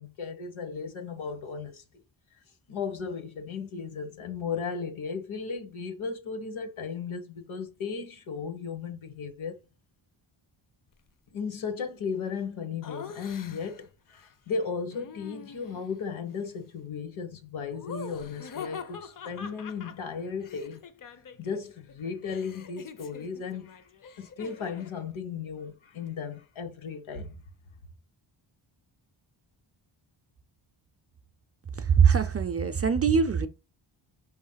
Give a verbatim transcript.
carries a lesson about honesty, observation, intelligence, and morality. I feel like Birbal stories are timeless because they show human behavior in such a clever and funny way, and yet they also teach you how to handle situations wisely. Honestly, I could spend an entire day I can't, I can't. just retelling these It's, it's stories too and much. still find something new in them every time. Yes, and do you